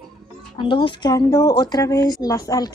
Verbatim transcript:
Ando buscando otra vez las alcaldías.